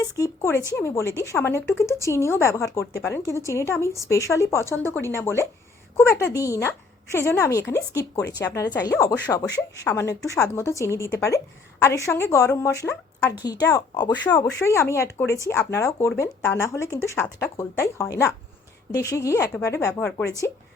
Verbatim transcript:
Skip করেছি আমি বলে দিই, সামান্য একটু কিন্তু চিনিও ব্যবহার করতে পারেন, কিন্তু চিনিটা আমি স্পেশালি পছন্দ করি না বলে খুব একটা দিই না, সেই জন্য আমি এখানে স্কিপ করেছি। আপনারা চাইলে অবশ্যই অবশ্যই সামান্য একটু স্বাদ মতো চিনি দিতে পারেন। আর এর সঙ্গে গরম মশলা আর ঘিটা অবশ্যই অবশ্যই আমি অ্যাড করেছি, আপনারাও করবেন, তা না হলে কিন্তু স্বাদটা খোলতাই হয় না। দেশি ঘি একেবারে ব্যবহার করেছি।